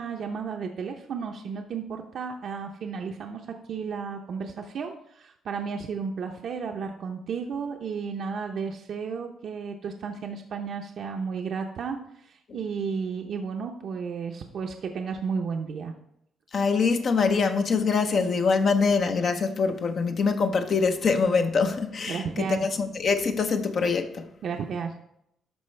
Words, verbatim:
llamada de teléfono. Si no te importa, eh, finalizamos aquí la conversación. Para mí ha sido un placer hablar contigo y nada, deseo que tu estancia en España sea muy grata y, y bueno, pues, pues que tengas muy buen día. Ay, listo, María, muchas gracias. De igual manera, gracias por, por permitirme compartir este momento. Que Gracias, tengas un- éxitos en tu proyecto. gracias.